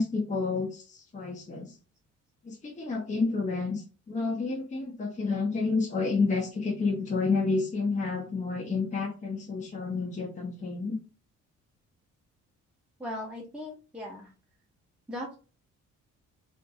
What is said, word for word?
people's choices. Speaking of influence, well, do you think documentaries or investigative journalism have more impact than social media campaign? Well, I think, yeah, doc